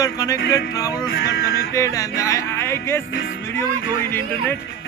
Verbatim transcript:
are connected, travelers are connected, and I, I guess this video will go in internet.